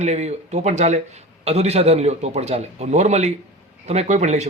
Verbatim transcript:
લેવી તો પણ ચાલે, અધોદિશા ધન લ્યો તો પણ ચાલે. નોર્મલી તમે કોઈ પણ લઈ શકો.